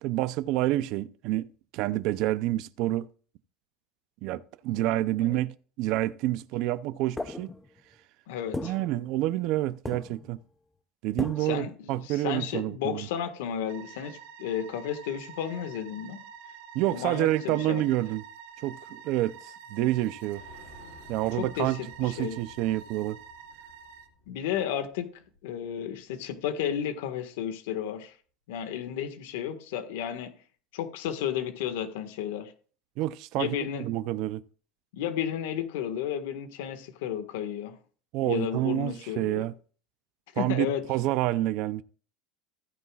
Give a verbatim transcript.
Tabii basketbol ayrı bir şey. Hani kendi becerdiğin bir sporu yap, icra edebilmek, icra ettiğin bir sporu yapmak hoş bir şey. Evet. Yani olabilir, evet, gerçekten. Dediğin doğru. Sen Hak sen veriyorum sana bu şey konuda. bokstan aklıma geldi. Sen hiç e, kafes dövüşü falan izledin mi? Yok, sadece Manyakça bir şey reklamlarını ama. gördüm. Çok, evet, delice bir şey o. Ya orada da Çok kan dehşet bir çıkması için şey. şey yapıyorlar. Bir de artık e, işte çıplak elli kafes dövüşleri var. Yani elinde hiçbir şey yoksa yani çok kısa sürede bitiyor zaten şeyler. Yok, hiç Ya takip etmedim o birinin kadarı. ya birinin eli kırılıyor ya birinin çenesi kırıl kayıyor. O Ya da burnu inanılmaz bir şey şey oluyor. ya. Tam bir Evet. pazar haline gelmiş.